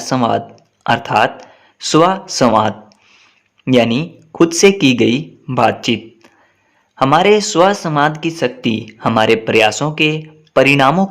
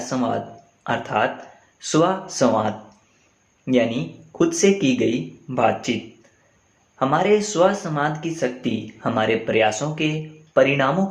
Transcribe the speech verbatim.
संवाद अर्थात स्वसंवाद यानी खुद से की गई बातचीत। हमारे स्वसंवाद की शक्ति हमारे प्रयासों के परिणामों